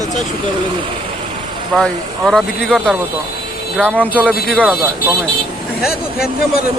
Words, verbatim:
চারশো টাকা ভাই, ওরা বিক্রি করে তার মতো গ্রাম অঞ্চলে বিক্রি করা যায় কমে। হ্যাঁ,